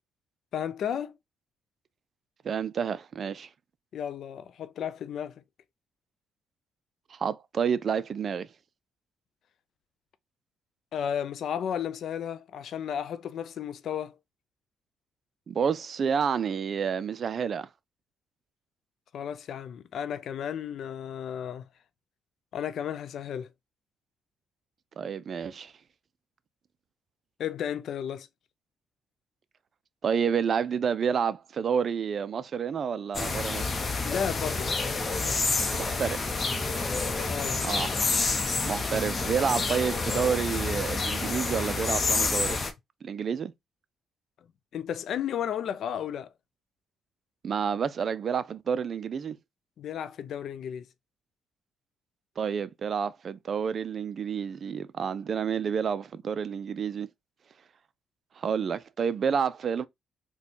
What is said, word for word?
فهمتها؟ فهمتها ماشي. يلا حط لعب في دماغك. حطيت لعيب في دماغي. آه مصعبها ولا مسهلها عشان احطه في نفس المستوى؟ بص يعني مسهلة. خلاص يا عم، انا كمان آه انا كمان هسهلها. طيب ماشي. ابدأ انت، يلا اسأل. طيب اللعيب دي ده بيلعب في دوري مصر هنا ولا بره مصر؟ لا بره. محترف. اه. اه محترف بيلعب. طيب في دوري الانجليزي ولا بيلعب في أنهي دوري؟ الانجليزي. انت اسألني وانا اقول لك اه او لا. ما بسألك بيلعب في الدوري الانجليزي. بيلعب في الدوري الانجليزي. طيب بيلعب في الدوري الانجليزي، يبقى عندنا مين اللي بيلعب في الدوري الانجليزي؟ هقول لك طيب بيلعب في